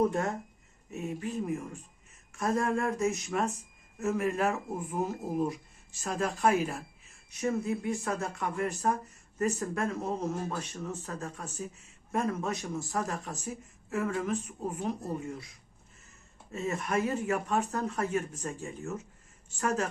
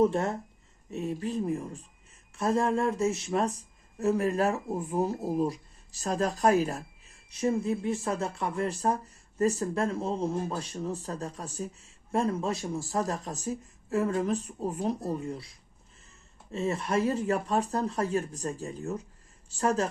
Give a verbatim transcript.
O da e, bilmiyoruz. Kaderler değişmez, ömürler uzun olur. Sadaka ile. Şimdi bir sadaka versen desin benim oğlumun başının sadakası, benim başımın sadakası, ömrümüz uzun oluyor. E, hayır yaparsan hayır bize geliyor. Sadaka